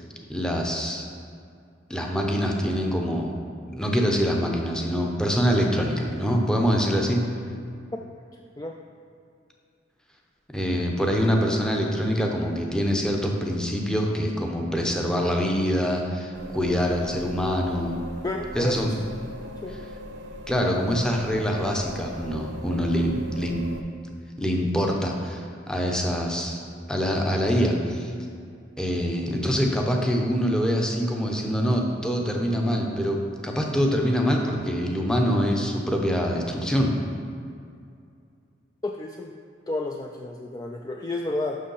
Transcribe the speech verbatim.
las, las máquinas tienen como, no quiero decir las máquinas, sino persona electrónica, ¿no? ¿Podemos decirlo así? Eh, por ahí una persona electrónica como que tiene ciertos principios que es como preservar la vida, cuidar al ser humano. Esas son, claro, como esas reglas básicas uno, uno le, le, le importa a esas, a la, a la I A. Eh, entonces capaz que uno lo ve así como diciendo no, todo termina mal, pero capaz todo termina mal porque el humano es su propia destrucción. Lo que dicen todas las máquinas, literal, yo creo. Y es verdad.